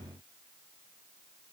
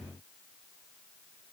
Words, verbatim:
(no speech)